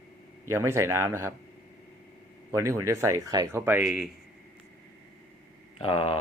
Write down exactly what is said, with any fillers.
ยังไม่ใส่น้ำนะครับวันนี้ผมจะใส่ไข่เข้าไปเอ่อ